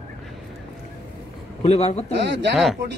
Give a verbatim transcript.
খুলে বার করতে হবে। হ্যাঁ